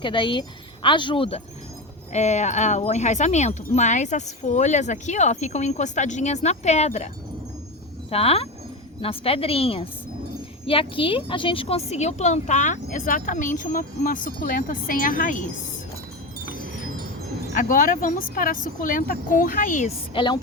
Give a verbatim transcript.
porque daí ajuda é, a, o enraizamento. Mas as folhas aqui, ó, ficam encostadinhas na pedra, tá? Nas pedrinhas. E aqui a gente conseguiu plantar exatamente uma, uma suculenta sem a raiz. Agora vamos para a suculenta com raiz. Ela é um